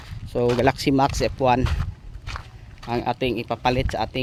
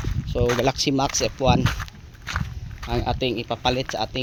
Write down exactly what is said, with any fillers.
So Galaxy Max F one ang ating ipapalit sa ating